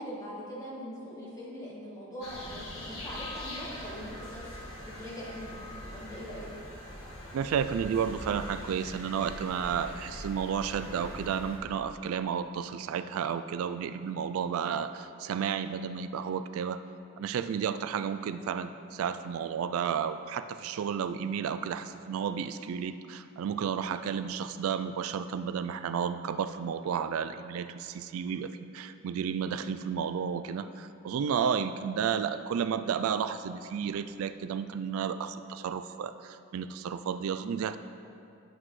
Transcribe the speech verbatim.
بعد كده من سوء الفهم، لان الموضوع انت عرفت عن ده ولا لسه بتراجع فيه؟ وانت ايه رايك؟ أنا شايف إن دي برضه فعلًا حاجة كويسة، إن أنا وقت ما أحس الموضوع شَد أو كده، أنا ممكن أوقّف كلام أو أتصل ساعتها أو كده، ونقلب الموضوع بقى سماعي بدل ما يبقى هو كتابة. أنا شايف إن دي أكتر حاجة ممكن فعلًا تساعد في الموضوع ده، وحتى في الشغل لو إيميل أو كده حسيت إن هو بيescalate، أنا ممكن أروح أكلم الشخص ده مباشرةً بدل ما إحنا نقعد نكبّر في الموضوع على الإيميلات والCC ويبقى في مديرين مداخلين في الموضوع وكده. أظن آه، يمكن ده لأ، كل ما أبدأ بقى ألاحظ إن في red flag كده ممكن إن أنا آخد تصرُّف من التصرفات دي، أظن دي